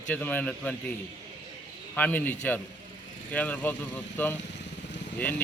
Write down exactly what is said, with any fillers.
ఖచ్చితమైనటువంటి హామీని ఇచ్చారు. కేంద్ర ప్రభుత్వం ఎన్ని